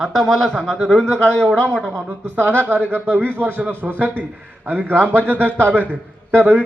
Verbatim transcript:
आता मला सांगा, रवींद्र काळे एवढा मोठा माणूस, तो साधा कार्यकर्ता, वीस वर्षाला सोसायटी आणि ग्रामपंचायत ताब्यात आहे, त्या रवी